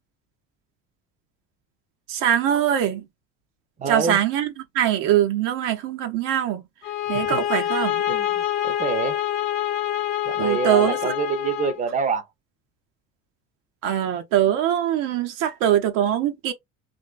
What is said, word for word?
Sáng ơi, chào Đây, Sáng nhá. Lâu ngày ừ lâu ngày không gặp nhau. Thế cậu khỏe không? tớ khỏe. Dạo Ừ, này à, tớ lại có dự định đi du lịch ở đâu à? ờ, tớ sắp tới tớ có kỳ